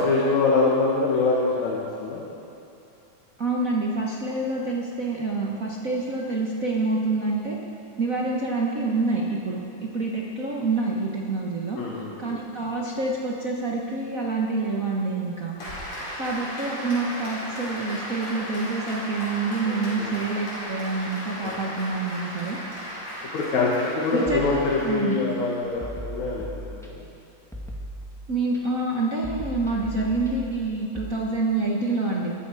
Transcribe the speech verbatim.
అవునండి. ఫస్ట్ స్టేజ్‌లో తెలిస్తే ఆహ్, ఫస్ట్ స్టేజ్‌లో తెలిస్తే ఏమవుతుందంటే నివారించడానికి ఉన్నాయి ఇప్పుడు. ఇప్పుడు ఈ టెక్‌లో ఉన్నాయి ఈ టెక్నాలజీలో. హ్మ్. కానీ థర్డ్ స్టేజ్‌కొచ్చేసరికి అలాంటివి లేవండి ఇంకా. కాబట్టి అప్పుడు మాకు థర్డ్ స్టే స్టేజ్‌లో తెలిసేసరికి ఏమైంది మేమేం చేయలేకపోయాము. ఎంత కాపాడుకుందామన్నా సరే. ఇప్పుడు క్యాన్సర్‌కి గూడా ఫ్యూచర్ కీమోథెరపీ హ్మ్. అలాగా ఉన్నాయండి. మేము ఆ! అంటే మాది జరిగింది రెండు వేల పద్దెనిమిదిలో అండి.